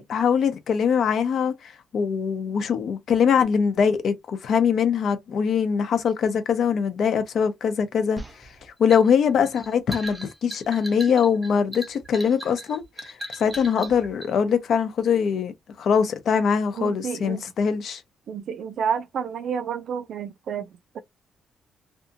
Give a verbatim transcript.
حاولي تتكلمي معاها وشو واتكلمي عن اللي مضايقك وافهمي منها، قولي ان حصل كذا كذا وانا متضايقه بسبب كذا كذا. ولو هي بقى ساعتها ما ادتكيش اهميه وما رضتش تكلمك اصلا، ساعتها انا هقدر اقول لك فعلا خدي خلاص اقطعي معاها خالص، هي انتي متستاهلش. انتي انتي عارفة ان هي برضو كانت